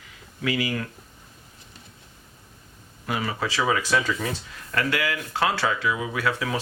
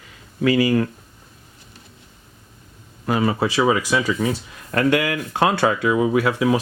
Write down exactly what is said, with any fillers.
meaning, I'm not quite sure what eccentric means. And then contractor, where we have the most